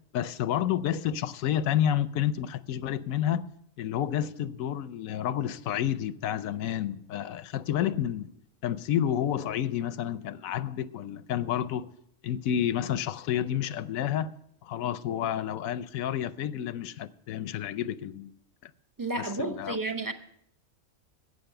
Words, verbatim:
بس برضه جسد شخصية تانية ممكن انت ما خدتيش بالك منها، اللي هو جسد دور الرجل الصعيدي بتاع زمان. فخدتي بالك من تمثيله وهو صعيدي مثلا؟ كان عاجبك ولا كان برضه انت مثلا الشخصية دي مش قابلاها خلاص، هو لو قال خيار يا فجل مش هت... مش هتعجبك لا بص، الممثل ده؟ يعني